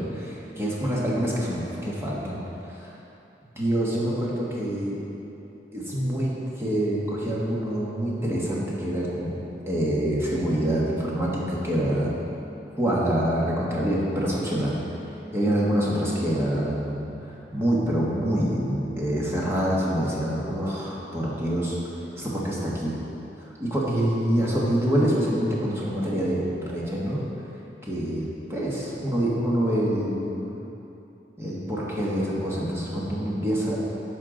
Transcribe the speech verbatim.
que es unas, algunas que, son, que faltan. Dios, yo me acuerdo que es muy, que cogí alguno muy interesante que era eh, seguridad informática, que era guarda, recontra bien, pero es funcional. Y había algunas otras que eran muy, pero muy eh, cerradas, y me decían, oh, por Dios, ¿esto por qué está aquí? Y, y, y eso me duele especialmente cuando es una materia de relleno, que pues uno, uno ve el, el porqué de esa cosa. Entonces cuando uno empieza